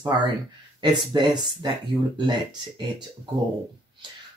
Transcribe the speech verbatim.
It's best that you let it go.